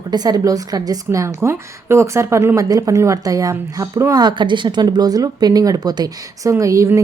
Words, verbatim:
ఒకటేసారి blouse cut చేసుకున్నాను అనుకో, ఒకసారి పనులు మధ్యలో పనులు పడతాయా, అప్పుడు ఆ కట్ చేసినటువంటి బ్లౌజులు పెండింగ్ పడిపోతాయి. సో ఇంకా ఈవినింగ్